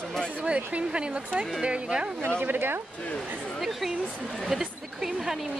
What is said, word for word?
This is what the cream honey looks like. There you go. I'm going to give it a go. This is the creams. This is the cream honey